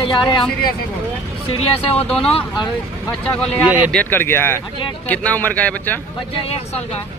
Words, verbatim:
जा रहे हैं हम, सीरियस है वो दोनों, और बच्चा को ले आ रहे हैं। डेट कर गया है? कितना उम्र का है बच्चा? बच्चा एक साल का है।